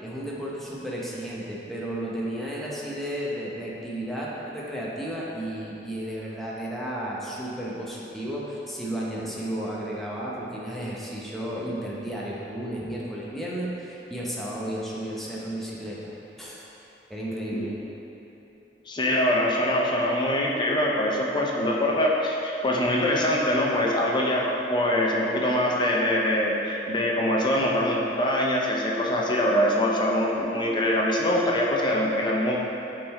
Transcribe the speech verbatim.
Es un deporte súper exigente, pero lo tenía era así de, de, de actividad recreativa y, y de verdad era súper positivo si lo, añad, si lo agregaba a rutinas de ejercicio interdiario, lunes, miércoles, viernes, y el sábado iba a subir el cerro en bicicleta. Era increíble. Sí, la verdad suena, suena muy increíble, me parece pues un deporte pues muy interesante, ¿no? Pues algo ya pues un poquito más de, de, de, de como eso de montar montañas y hacer cosas así, la verdad eso suena muy, muy increíble. A mí sí me gustaría pues en el, en el mundo